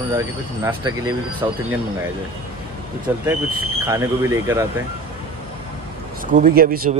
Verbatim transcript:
जाके कुछ नाश्ता के लिए भी कुछ साउथ इंडियन मंगाया जाए, तो चलते हैं कुछ खाने को भी लेकर आते हैं। स्कूबी की अभी सुबह